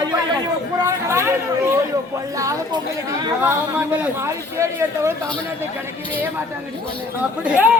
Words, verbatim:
தமிழ்நாட்டுக்கு கிடைக்கவே மாட்டாங்க.